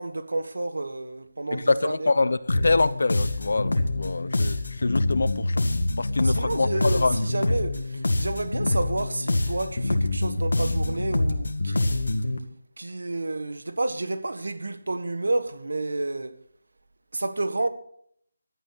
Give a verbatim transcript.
de confort euh, pendant toute Exactement, l'année. pendant de très longues périodes. Voilà, voilà, c'est c'est justement pour ça. Parce qu'il ne Sinon, fragmente pas le euh, si radier. jamais, euh, j'aimerais bien savoir si toi tu fais quelque chose dans ta journée ou qui, qui euh, je sais pas, je dirais pas régule ton humeur, mais ça te rend